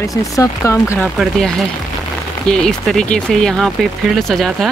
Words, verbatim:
इसने सब काम खराब कर दिया है। ये इस तरीके से यहाँ पे फील्ड सजा था।